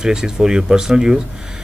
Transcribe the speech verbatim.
Trace is for your personal use.